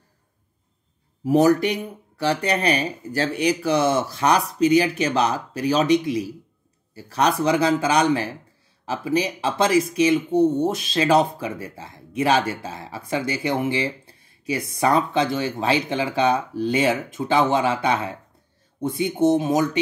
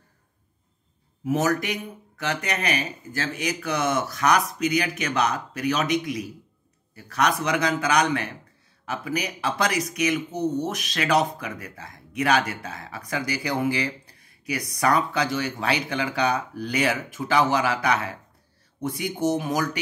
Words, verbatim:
Moulting कहते हैं जब एक खास पीरियड के बाद पीरियोडिकली एक खास वर्ग अंतराल में अपने अपर स्केल को वो शेड ऑफ कर देता है, गिरा देता है। अक्सर देखे होंगे कि सांप का जो एक वाइट कलर का लेयर छूटा हुआ रहता है उसी को मोल्टिंग